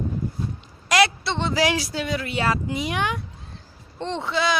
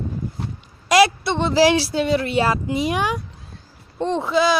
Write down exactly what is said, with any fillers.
Ето го, ден невероятния. Уха!